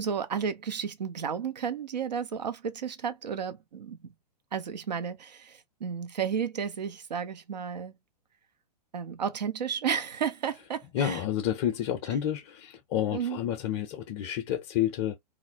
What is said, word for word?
so alle Geschichten glauben können, die er da so aufgetischt hat? Oder, hm, also, ich meine, hm, verhielt der sich, sage ich mal, ähm, authentisch? Ja, also der verhielt sich authentisch und vor Mhm. allem, als er mir jetzt auch die Geschichte erzählte